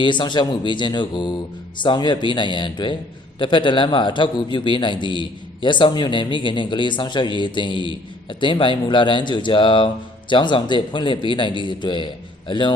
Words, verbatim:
ရေးဆောင်ရှောက်မှုပေးခြင်းတို့ကိုဆောင်ရွက်ပေးနိုင်ရန်အတွက်တစ်ဖက်တစ်လမ်းမှအထောက်အကူပြုပေးနိုင်သည့်ရဲဆောင်မြို့နယ်မိခင်နှင့်ကလေးဆောင်ရှောက်ရေးအသင်း၏အသင်းပိုင်းမူလာတန်းကြိုကြောင်းကျောင်းဆောင်သည့်ဖွင့်လှစ်ပေးနိုင်သည့်အတွက်အလွန်